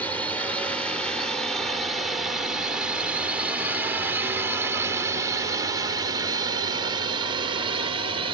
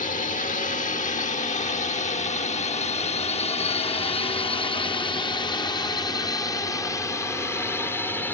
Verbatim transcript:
(no speech)